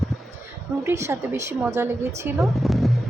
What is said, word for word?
রুটির সাথে বেশি মজা লেগেছিল